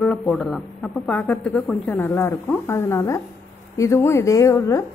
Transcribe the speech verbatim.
போடலாம். அப்போ பார்க்கறதுக்கு கொஞ்சம் நல்லா இருக்கும். அதனால இதுவும் இதே ஒரு